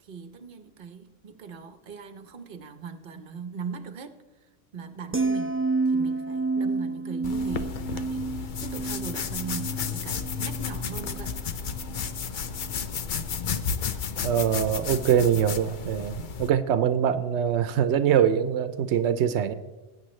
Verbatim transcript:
thì tất nhiên những cái những cái đó a i nó không thể nào hoàn toàn nó nắm bắt được hết, mà bản thân mình thì mình phải đâm vào những cái như thế và mình tiếp tục trao dồi bản thân mình ở những cái ngách nhỏ hơn như vậy. Ờ, ok, mình hiểu rồi. Ok, cảm ơn bạn uh, rất nhiều về những thông tin đã chia sẻ.